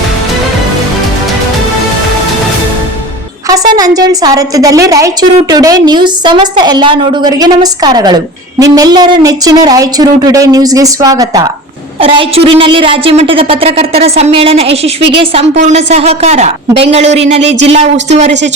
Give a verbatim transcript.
Hasan ಅಂಜಲ್ ಸಾರಥ್ಯದಲ್ಲಿ Raichur today news ಸಮಸ್ತ ಎಲ್ಲಾ ನೋಡುಗರಿಗೆ ನಮಸ್ಕಾರಗಳು. ನಿಮ್ಮೆಲ್ಲರ ನೆಚ್ಚಿನ ರಾಯಚೂರು ಟುಡೇ ನ್ಯೂಸ್ಗೆ ಸ್ವಾಗತ. ರಾಯಚೂರಿನಲ್ಲಿ ರಾಜ್ಯ ಮಟ್ಟದ ಪತ್ರಕರ್ತರ ಸಮ್ಮೇಳನ ಯಶಸ್ವಿಗೆ ಸಂಪೂರ್ಣ ಸಹಕಾರ. ಬೆಂಗಳೂರಿನಲ್ಲಿ ಜಿಲ್ಲಾ ಉಸ್ತುವಾರಿ ಸಚಿವ